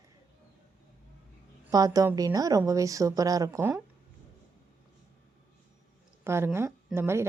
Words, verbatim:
பார்த்தோம் அப்படின்னா ரொம்பவே சூப்பராக இருக்கும். பாருங்கள், இந்த மாதிரி